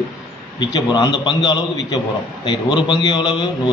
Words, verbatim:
விற்க போகிறோம். அந்த பங்கு அளவுக்கு விற்க போகிறோம். ரைட். ஒரு பங்கு எவ்வளவு? நூறு.